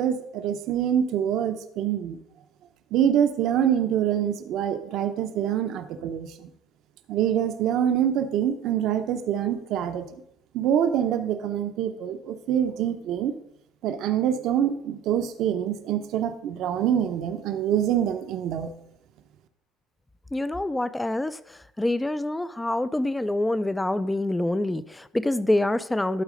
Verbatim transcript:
is resilient towards pain. Readers learn endurance while writers learn articulation. Readers learn empathy and writers learn clarity. Both end up becoming people who feel deeply but understand those feelings instead of drowning in them and losing them in doubt. You know what else? Readers know how to be alone without being lonely because they are surrounded